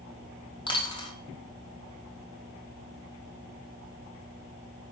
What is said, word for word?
(no speech)